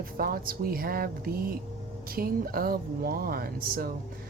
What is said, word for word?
thoughts, we have the King of Wands. So